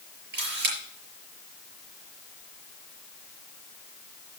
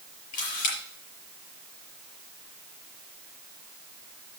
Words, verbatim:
(no speech)